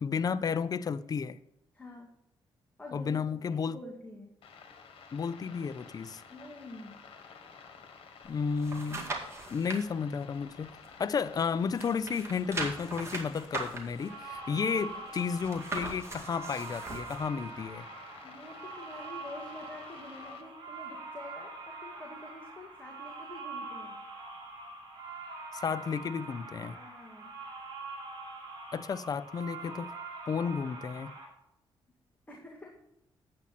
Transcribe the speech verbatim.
बिना पैरों के चलती है हाँ। और और बिना मुंह के बोल बोलती है। बोलती भी है वो चीज। नहीं। हम्म, नहीं समझ आ रहा मुझे। अच्छा, अ, मुझे थोड़ी सी हिंट दो, इसमें थोड़ी सी मदद करो तुम मेरी। ये चीज जो होती है ये कहाँ पाई जाती है, कहाँ मिलती है? ये तो तुम्हारी रोजमर्रा की जिंदगी में तुम्हें दिख जाएगा और तुम कभी कभी इसको साथ लेके भी घूमते हो। साथ लेके भी घूमते हैं? हाँ। अच्छा, साथ में लेके तो फोन घूमते हैं।